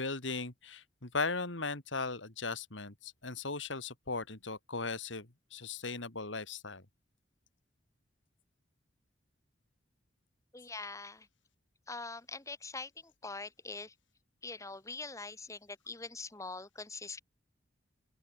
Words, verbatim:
building environmental adjustments and social support into a cohesive, sustainable lifestyle. Yeah. Um, and the exciting part is, you know, realizing that even small, consistent